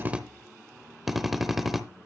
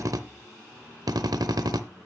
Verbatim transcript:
(no speech)